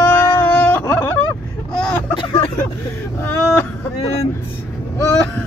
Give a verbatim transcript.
And